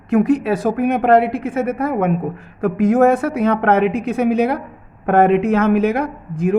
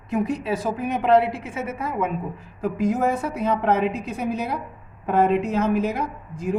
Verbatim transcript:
क्योंकि एसओपी में प्रायोरिटी किसे देता है, वन को। तो पीओएस है तो यहाँ प्रायोरिटी किसे मिलेगा, प्रायोरिटी यहाँ मिलेगा जीरो